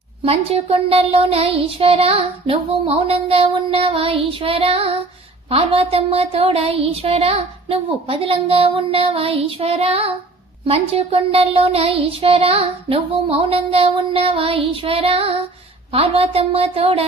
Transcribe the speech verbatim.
మంచు కొండల్లోన ఈశ్వర నువ్వు మౌనంగా ఉన్నావా ఈశ్వర, పార్వతమ్మ తోడ ఈశ్వర నువ్వు పదిలంగా ఉన్నావా ఈశ్వర. మంచు కొండల్లోన ఈశ్వర నువ్వు మౌనంగా ఉన్నావా ఈశ్వర, పార్వతమ్మ తోడ